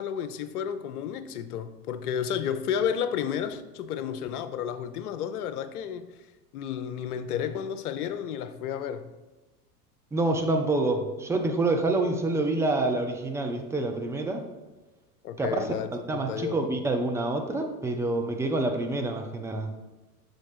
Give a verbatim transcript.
Halloween sí fueron como un éxito, porque, o sea, yo fui a ver la primera súper emocionado, pero las últimas dos de verdad que ni, ni me enteré cuando salieron ni las fui a ver. No, yo tampoco. Yo te juro que Halloween solo vi la, la original, ¿viste? La primera. Ok, Capaz la de cuando era más setenta y chico uno. vi alguna otra, pero me quedé con la primera más que nada.